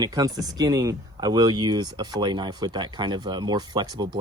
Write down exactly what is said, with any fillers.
When it comes to skinning, I will use a fillet knife with that kind of uh, more flexible blade.